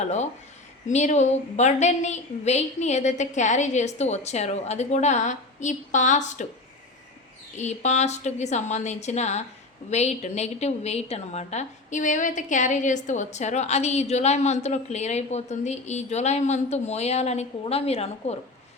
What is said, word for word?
Hello మీరు బర్డెన్ని వెయిట్ని ఏదైతే carry చేస్తూ వచ్చారో అది కూడా ఈ పాస్ట్ ఈ పాస్ట్కి సంబంధించిన వెయిట్ నెగిటివ్ వెయిట్ అనమాట. ఇవేవైతే క్యారీ చేస్తూ వచ్చారో అది ఈ జూలై మంత్లో క్లియర్ అయిపోతుంది. ఈ జూలై మంత్ మోయాలని కూడా మీరు అనుకోరు.